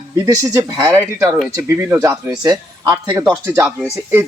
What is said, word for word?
বিদেশি যে ভ্যারাইটিটা রয়েছে, বিভিন্ন জাত রয়েছে, আট থেকে দশটি জাত রয়েছে, এই